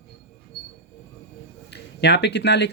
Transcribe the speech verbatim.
यहाँ पे कितना लिखा